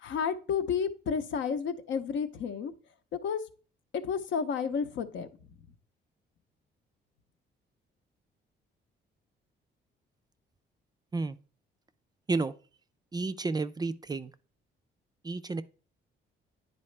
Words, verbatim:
had to be precise with everything because it was survival for them. Hmm. You know, each and everything, each and